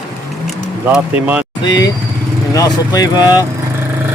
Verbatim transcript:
Dati man nasutay ba